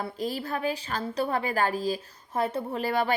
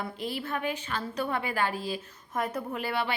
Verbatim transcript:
এইভাবে শান্তভাবে দাঁড়িয়ে হয়তো ভোলে বাবা